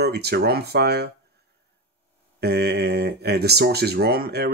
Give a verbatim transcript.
It's a ROM file. Uh, uh, the source is ROM area.